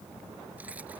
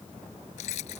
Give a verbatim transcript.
(no speech)